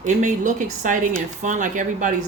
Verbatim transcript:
It may look exciting and fun, like everybody's